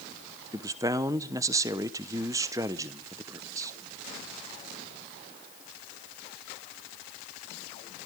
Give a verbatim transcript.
it was found necessary to use stratagem for the purpose.